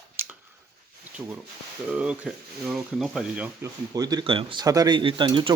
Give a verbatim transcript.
이쪽으로 이렇게 이렇게 높아지죠. 이렇게 보여드릴까요? 사다리 일단 이쪽